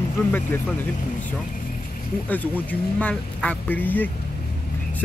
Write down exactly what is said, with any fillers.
veut mettre les femmes dans une position où elles auront du mal à prier.